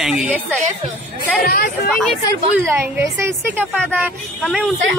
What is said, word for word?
जाएंगे। Sir sir कल भूल जाएंगे, इससे इससे क्या फायदा है हमें उनसे